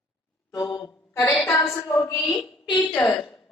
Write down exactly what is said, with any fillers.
तो correct answer होगी teacher.